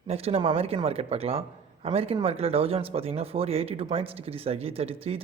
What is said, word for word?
Next நம்ம American market பார்க்கலாம். American மார்க்கெட்டில் டவ் ஜோன்ஸ் பார்த்தீங்கன்னா four eighty two points degrees ஆகி தேர்ட்டி த்ரீ